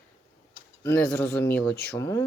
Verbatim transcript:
Незрозуміло чому.